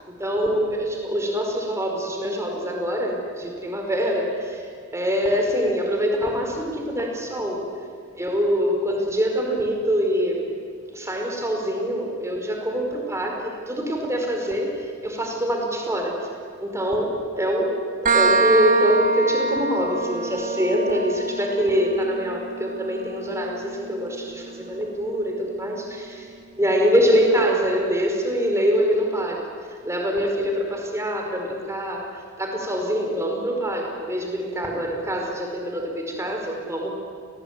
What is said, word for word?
Então, os nossos hobbies, os meus hobbies agora, de primavera, é assim, aproveitar ao máximo que puder de sol. Eu, quando o dia tá bonito e sai um solzinho, eu já corro pro parque. Tudo que eu puder fazer, eu faço do lado de fora. Então, é o, é o que, eu, que eu tiro como hobby, assim, já senta e se eu tiver que ler, tá na minha hora, porque eu também tenho os horários assim, que eu gosto de fazer da leitura e tudo mais. E aí, mesmo em casa, eu desço e leio ali no parque. Levo a minha filha para passear, para brincar. Tá com solzinho? Vamos pro parque. Em vez de brincar agora em casa, já terminou o dever de casa? Vamos